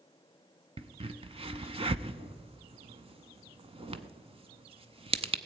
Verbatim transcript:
(no speech)